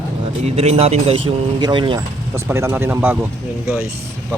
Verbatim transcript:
Uh, i-drain natin guys yung gear oil nya. Tapos palitan natin ng bago. Yun guys.